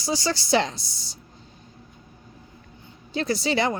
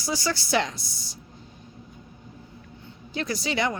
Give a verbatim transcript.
success. You can see that one.